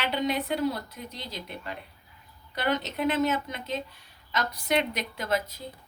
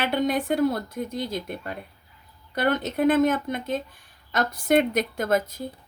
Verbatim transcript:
স্যাডনেসের মধ্যে দিয়ে যেতে পারে, কারণ এখানে আমি আপনাকে আপসেট দেখতে পাচ্ছি।